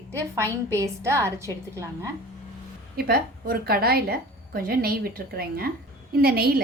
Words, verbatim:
இது ஃபைன் பேஸ்ட்டாக அரைச்சி எடுத்துக்கலாங்க. இப்போ ஒரு கடாயில் கொஞ்சம் நெய் விட்டுருக்குறேங்க. இந்த நெய்யில்